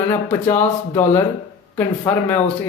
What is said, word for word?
पचास dollar confirm है उस